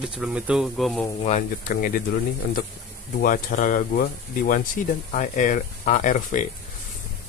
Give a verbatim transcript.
Sebelum itu gue mau melanjutkan ngedit dulu nih untuk dua acara gue di Wansi dan A R V.